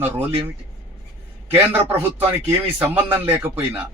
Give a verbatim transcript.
Role ఏమిటి? కేంద్ర ప్రభుత్వానికి ఏమీ సంబంధం లేకపోయినా